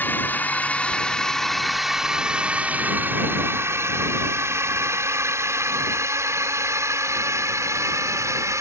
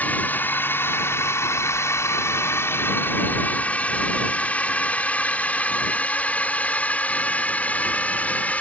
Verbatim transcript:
(no speech)